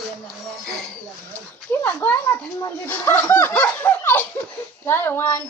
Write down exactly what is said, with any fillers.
किन गएन थाङ मन्दिर गयो वान